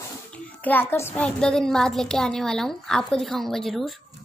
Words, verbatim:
Crackers मैं एक दो दिन बाद लेके आने वाला हूँ, आपको दिखाऊंगा ज़रूर।